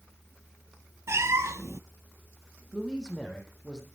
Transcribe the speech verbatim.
Louise Merrick was